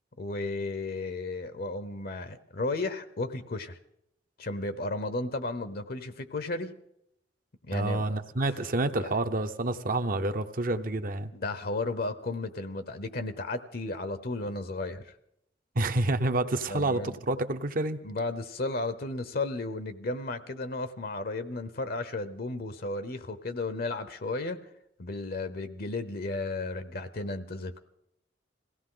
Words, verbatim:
و... واقوم رايح واكل كشري، عشان بيبقى رمضان طبعا ما بناكلش فيه كشري يعني. اه انا سمعت سمعت الحوار ده، بس انا الصراحه ما جربتوش قبل كده يعني. ده حوار بقى قمة المتعة، دي كانت عادتي على طول وانا صغير. يعني بعد الصلاه على طول تروح تاكل كشري؟ بعد الصلاة على طول نصلي ونتجمع كده، نقف مع قرايبنا نفرقع شوية بومب وصواريخ وكده ونلعب شوية بال... بالجليد. يا رجعتنا انت ذكر.